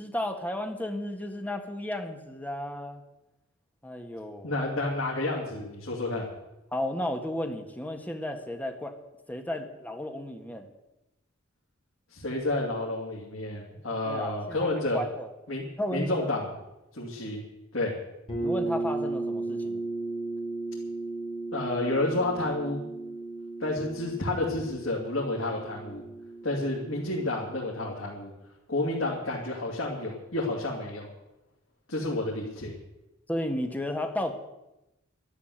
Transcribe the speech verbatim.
知道台湾政治就是那副样子啊！哎呦，哪哪哪个样子？你说说看。好，那我就问你，请问现在谁在关？谁在牢笼里面？谁在牢笼里面？呃，柯文哲，民民众党主席，对。你问他发生了什么事情？呃，有人说他贪污，但是支他的支持者不认为他有贪污，但是民进党认为他有贪污。国民党感觉好像有，又好像没有，这是我的理解。所以你觉得他到